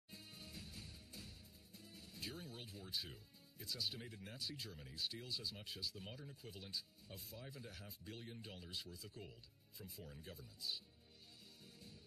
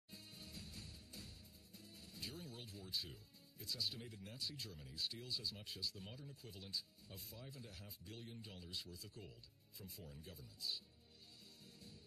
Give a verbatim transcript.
During World War Two, it's estimated Nazi Germany steals as much as the modern equivalent of five and a half billion dollars worth of gold from foreign governments.